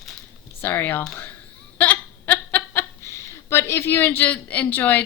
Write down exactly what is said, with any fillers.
Sorry, y'all. But if you enjoyed, enjoyed